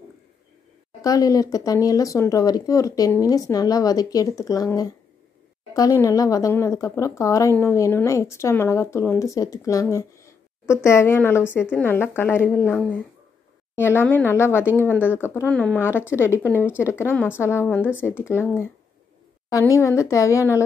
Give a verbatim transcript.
தக்காளியில் இருக்க தண்ணியெல்லாம் சுண்டுற வரைக்கும் ஒரு டென் மினிட்ஸ் நல்லா வதக்கி எடுத்துக்கலாங்க. தக்காளி நல்லா வதங்கினதுக்கப்புறம் காரம் இன்னும் வேணும்னா எக்ஸ்ட்ரா மிளகாத்தூள் வந்து சேர்த்துக்கலாங்க. உப்பு தேவையான அளவு சேர்த்து நல்லா கிளறி விடலாங்க. எல்லாமே நல்லா வதங்கி வந்ததுக்கப்புறம் நம்ம அரைச்சி ரெடி பண்ணி வச்சுருக்கிற மசாலாவை வந்து சேர்த்திக்கலாங்க. தண்ணி வந்து தேவையான அளவு